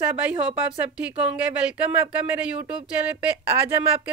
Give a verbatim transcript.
सब, I hope आप सब ठीक होंगे। वेलकम आपका मेरे यूट्यूब चैनल पे। आज हम आपके